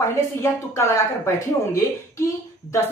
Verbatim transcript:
पहले से यह तुक्का लगाकर बैठे होंगे कि दस